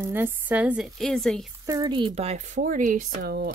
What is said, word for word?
And this says it is a thirty by forty, so